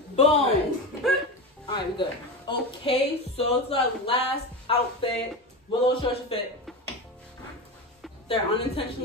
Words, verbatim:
Boom. Alright, we good. Okay, so to our last outfit. What little shorts you fit? They're unintentional.